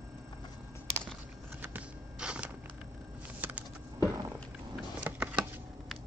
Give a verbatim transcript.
(no speech)